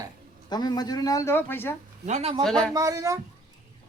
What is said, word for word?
તમે મજૂરી ના દો પૈસા ના ના મફત મારી ના